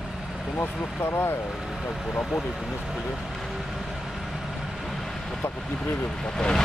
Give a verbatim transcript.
У нас уже вторая, как бы работает несколько лет. Вот так вот непрерывно катается.